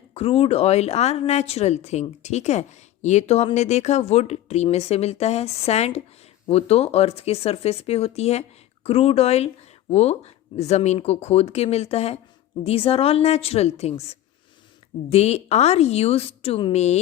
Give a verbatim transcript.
Crude oil are natural thing, ठीक है। ये तो हमने देखा वुड ट्री में से मिलता है, सैंड वो तो अर्थ के सरफेस पे होती है, क्रूड ऑयल वो ज़मीन को खोद के मिलता है। These are all natural things, they are used to make